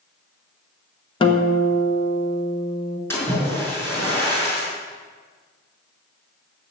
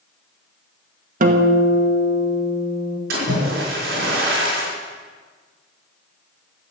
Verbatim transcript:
(no speech)